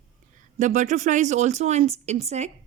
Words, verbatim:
The butterfly is also an insect.